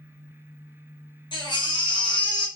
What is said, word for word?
(no speech)